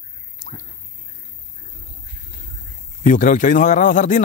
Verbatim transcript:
Yo creo que hoy nos ha agarrado sardina.